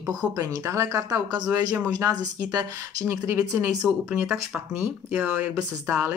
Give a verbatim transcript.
pochopení. Tahle karta ukazuje, že možná zjistíte, že některé věci nejsou úplně tak špatný, jak by se zdály.